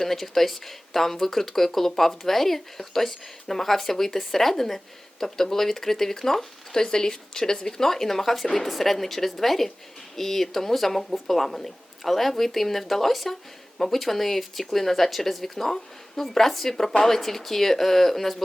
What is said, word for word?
Наче хтось там викруткою колупав двері, хтось намагався вийти зсередини. Тобто було відкрите вікно, хтось заліз через вікно і намагався вийти зсередини через двері, і тому замок був поламаний. Але вийти їм не вдалося, мабуть, вони втікли назад через вікно. Ну, в братстві пропали тільки, е, у нас